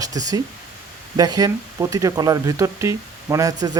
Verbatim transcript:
আসতেছি। দেখেন প্রতিটা কলার ভিতরটি মনে হচ্ছে যে